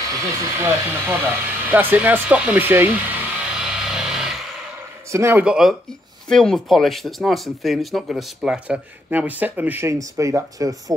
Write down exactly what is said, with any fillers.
Is this is working the product? That's it. Now stop the machine. So now we've got a film of polish that's nice and thin. It's not going to splatter. Now we set the machine speed up to four.